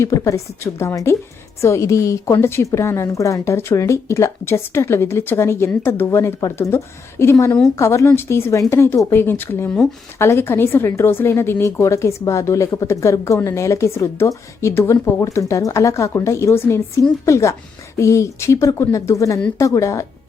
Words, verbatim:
చీపురు పరిస్థితి చూద్దామండి. సో ఇది కొండ చీపుర అని కూడా అంటారు. చూడండి, ఇట్లా జస్ట్ అట్లా విదిలించగానే ఎంత దువ్వు అనేది పడుతుందో. ఇది మనము కవర్లోంచి తీసి వెంటనే అయితే ఉపయోగించుకోలేము. అలాగే కనీసం రెండు రోజులైనా దీన్ని గోడకేసి బాదో లేకపోతే గరుగ్గా ఉన్న నేలకేసి రుద్దో ఈ దువ్వను పోగొడుతుంటారు. అలా కాకుండా ఈరోజు నేను సింపుల్గా ఈ చీపురుకున్న దువ్వనంతా కూడా